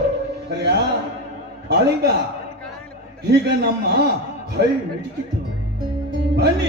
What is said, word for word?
ಬಾಳಿಂಗ ಈಗ ನಮ್ಮ ಕೈ ಮಿಟಿಕಿತ್ತು ಬನ್ನಿ